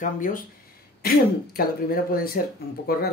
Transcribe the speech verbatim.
cambios que a lo primero pueden ser un poco raros,